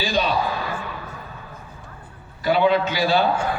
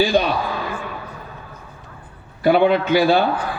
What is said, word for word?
లేదా కనబడట్లేదా?